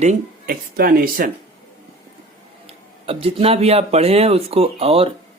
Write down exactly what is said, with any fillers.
explanation। अब जितना भी आप पढ़े हैं उसको और